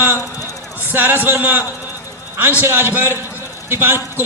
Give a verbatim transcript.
सारस वर्मा, अंश राजभर,